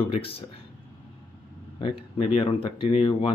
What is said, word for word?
bricks, right? Maybe around thirty-one